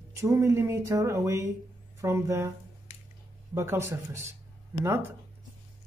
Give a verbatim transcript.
two millimeters away from the buccal surface, not